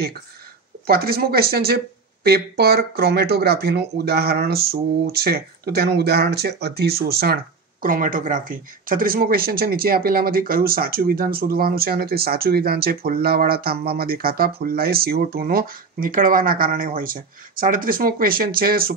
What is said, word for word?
એક પાંત્રીસમો ક્વેશ્ચન છે પેપર ક્રોમેટોગ્રાફીનું ઉદાહરણ શું છે? તો તેનું ઉદાહરણ છે અધિશોષણ ક્રોમેટોગ્રાફી. છત્રીસમો ક્વેશ્ચન છે નીચે આપેલામાંથી કયું સાચું વિધાન શોધવાનું છે? અને તે સાચું વિધાન છે ફુલ્લાવાળા તાંબામાં દેખાતા ફુલ્લા એ સીઓ ટુ નો નીકળવાના કારણે હોય છે. સાડત્રીસમો ક્વેશ્ચન છે